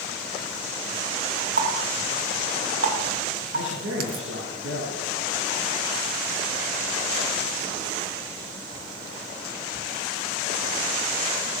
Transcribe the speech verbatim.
Very much so, yeah.